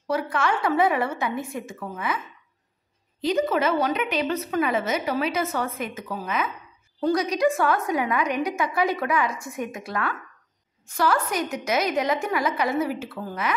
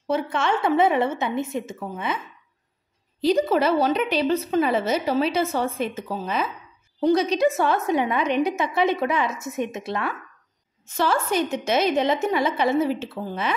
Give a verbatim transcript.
ஒரு கால் டம்ளர் அளவு தண்ணி சேர்த்துக்கோங்க. இது கூட ஒன்றரை டேபிள் ஸ்பூன் அளவு டொமேட்டோ சாஸ் சேர்த்துக்கோங்க. உங்ககிட்ட சாஸ் இல்லைனா ரெண்டு தக்காளி கூட அரைச்சி சேர்த்துக்கலாம். சாஸ் சேர்த்துட்டு இது எல்லாத்தையும் நல்லா கலந்து விட்டுக்கோங்க.